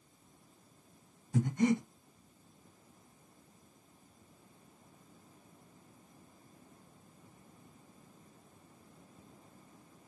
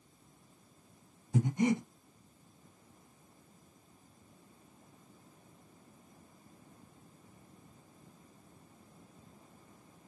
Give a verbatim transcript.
(no speech)